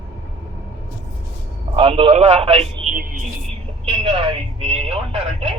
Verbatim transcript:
అందువల్ల ఈ ముఖ్యంగా ఇది ఏమంటారంటే